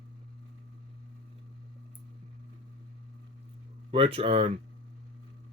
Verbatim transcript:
Which, um...